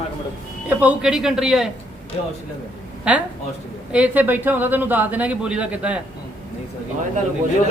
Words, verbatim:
ਇਹ ਪਾਉ ਕਿਹੜੀ ਕੰਟਰੀ ਹੈ? ਇਹ ਆਸਟ੍ਰੇਲੀਆ ਹੈ। ਹੈ ਆਸਟ੍ਰੇਲੀਆ। ਇਹ ਇੱਥੇ ਬੈਠਾ ਹੁੰਦਾ ਤੈਨੂੰ ਦੱਸ ਦੇਣਾ ਕਿ ਬੋਲੀ ਦਾ ਕਿੱਦਾਂ ਹੈ। ਨਹੀਂ ਸਰ